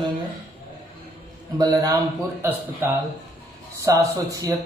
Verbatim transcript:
बलरामपुर अस्पताल सात सौ छिहत्तर